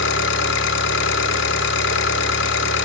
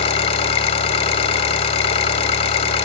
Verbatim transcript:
(no speech)